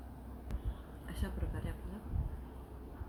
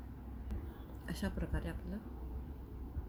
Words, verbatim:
अशा प्रकारे आपलं